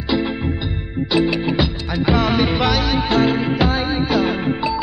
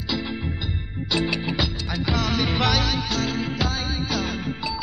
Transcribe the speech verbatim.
Ein paar mit Wein,